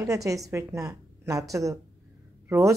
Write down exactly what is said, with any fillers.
చేసి పెట్టినా నచ్చదు. రోజు